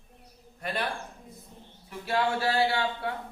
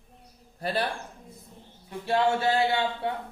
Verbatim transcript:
है ना। तो क्या हो जाएगा आपका